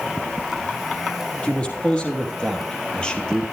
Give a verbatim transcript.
He was posing with doubt as she drew